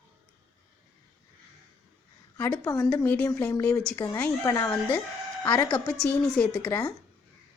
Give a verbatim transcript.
அடுப்பை வந்து மீடியம் ஃப்ளேம்லேயே வச்சுக்கோங்க. இப்போ நான் வந்து அரை கப்பு சீனி சேர்த்துக்கிறேன்.